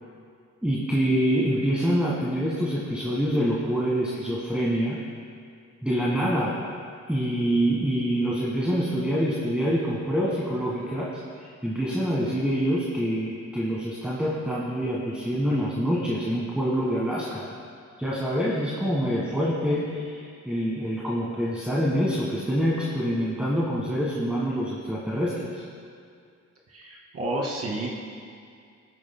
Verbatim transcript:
y que empiezan a tener estos episodios de locura y de esquizofrenia de la nada y, y los empiezan a estudiar y estudiar y con pruebas psicológicas empiezan a decir ellos que, que los están raptando y abduciendo en las noches en un pueblo de Alaska. Ya sabes, es como medio fuerte el, el como pensar en eso, que estén experimentando con seres humanos los extraterrestres. Oh, sí.